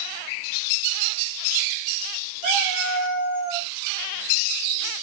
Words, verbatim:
(no speech)